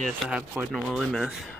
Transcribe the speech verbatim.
Yes, I have quite an oily mess.